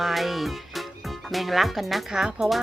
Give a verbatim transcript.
ไปแม่รักกันนะคะเพราะว่า